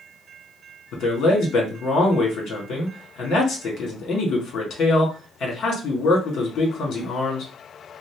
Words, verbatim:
with their legs bent the wrong way for jumping, and that stick isn't any good for a tail, and it has to be worked with those big clumsy arms.